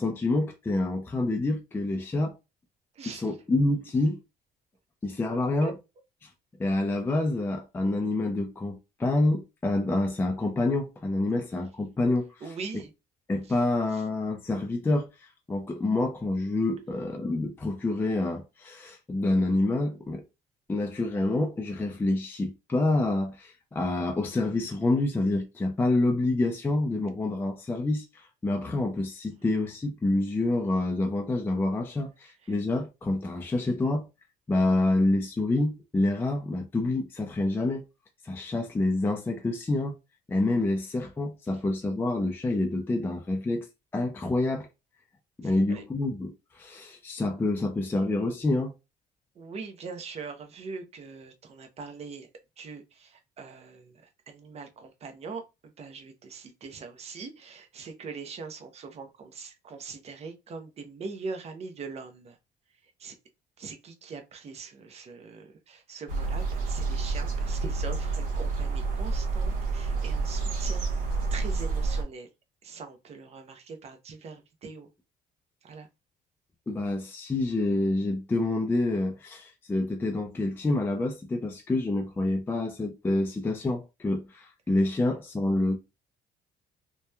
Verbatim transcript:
Sentiment que tu es en train de dire que les chats, ils sont inutiles, ils servent à rien et à la base, heu, un animal de campagne, heu, ben, c'est un compagnon. Un animal, c'est un compagnon et Oui, et pas un serviteur. Donc moi, quand je veux, heu, me procurer un d'un animal, mais naturellement, je réfléchis pas à à au service rendu. Ça veut dire qu'il y a pas l'obligation de me rendre un service. Mais après, on peut citer aussi plusieurs, heu, avantages d'avoir un chat. Déjà, quand tu as un chat chez toi, bah, les souris, les rats, bah, tu oublies, ça traîne jamais. Ça chasse les insectes aussi, hein, et même les serpents. Ça, faut le savoir, le chat, il est doté d'un réflexe incroyable et du oui. coup, ça peut ça peut servir aussi, hein. Oui, bien sûr, vu que tu en as parlé du, heu, animal compagnon, bah, je vais te citer ça aussi. C'est que les chiens sont souvent cons considérés comme des meilleurs amis de l'homme. C'est c'est qui qui a pris ce ce ce mot-là? Ben, c'est les chiens parce qu'ils offrent une compagnie constante et un soutien très émotionnel. Ça, on peut le remarquer par diverses vidéos. Voilà. Bah, si j'ai j'ai demandé, heu, c'est tu étais dans quel team à la base, c'était parce que je ne croyais pas à cette, heu, citation, que les chiens sont le